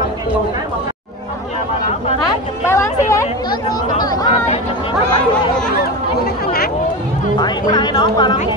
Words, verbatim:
Hả? Ba quán xí em. Tại vì nó qua lắm.